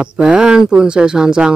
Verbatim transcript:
Ban pun saya sancang